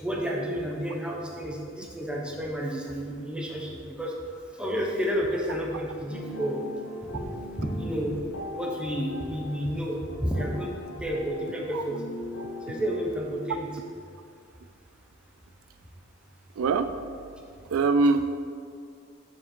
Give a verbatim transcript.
what they are doing and then how these things these things are destroying marriages and relationships because obviously a lot of persons are not going to dig for you know what we, we, we know. They are going there for different purposes. So is there a way we can protect it? Well, um